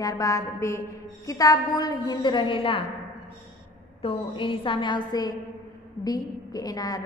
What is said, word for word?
ત્યારબાદ બે કિતાબુલ હિંદ રહેલા, તો એની સામે આવશે ડી કે એના